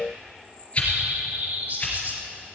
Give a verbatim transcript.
(no speech)